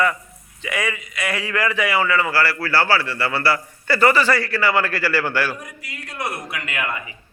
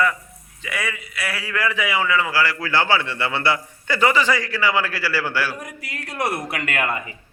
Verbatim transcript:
ਇਹ ਜੀ ਵੈੜ ਚਾਹੇ ਆਨਲਾਈਨ ਮੰਗਾ ਲੈ, ਕੋਈ ਲਾਂਭਾ ਨਹੀਂ ਦਿੰਦਾ ਬੰਦਾ। ਤੇ ਦੁੱਧ ਸਹੀ ਕਿੰਨਾ ਮੰਨ ਕੇ ਚੱਲੇ ਬੰਦਾ? ਇਹਦਾ ਤੀਹ ਕਿਲੋ ਦੂ ਕੰਡੇ ਵਾਲਾ ਇਹ।